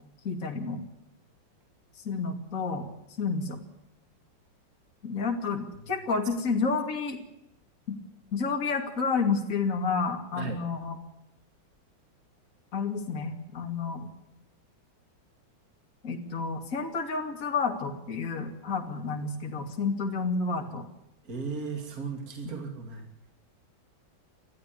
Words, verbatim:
聞いたりもするのと、するんですよ。で、あと、結構私、常備、常備役代わりにしているのが、あの、はい、あれですね、あの、えっと、セント・ジョンズワートっていうハーブなんですけど、セント・ジョンズワート。えー、そんな聞いたことない。